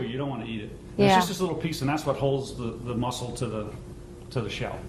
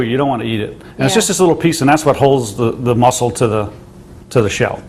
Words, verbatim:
You don't want to eat it. And yeah. It's just this little piece, and that's what holds the, the mussel to the, to the shell.